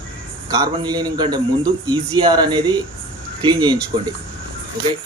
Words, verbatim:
Carbon cleaning కంటే ముందు EGR అనేది క్లీన్ చేయించుకోండి. ఓకే,